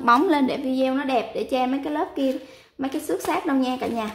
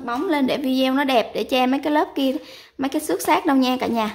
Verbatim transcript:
bóng lên để video nó đẹp để che mấy cái lớp kia, mấy cái xước xác đâu nha cả nhà.